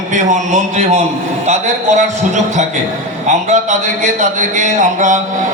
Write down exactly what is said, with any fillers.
MP হন, মন্ত্রী হন, তাদের করার সুযোগ থাকে। আমরা তাদেরকে তাদেরকে আমরা